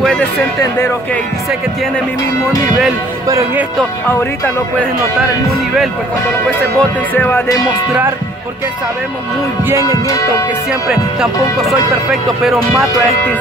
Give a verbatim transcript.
Puedes entender, ok, dice que tiene mi mismo nivel, pero en esto ahorita lo puedes notar el mismo nivel, pues cuando los jueces voten se va a demostrar, porque sabemos muy bien en esto que siempre tampoco soy perfecto, pero mato a este